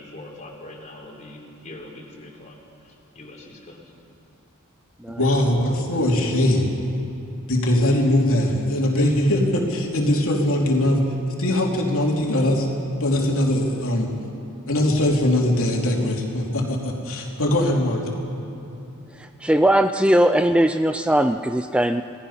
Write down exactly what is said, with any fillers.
four o'clock right now. It'll be here. It'll be three o'clock. U S East Coast. Wow, that's so a shame because I didn't know that, and I've been here in this surf long enough. See how technology got us, but that's another um another story for another day. I digress. But go ahead, Mark. Shane, what happened to your any news on your son? Because he's going